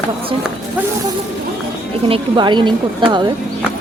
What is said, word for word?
এখানে একটু বার্গেনিং করতে হবে।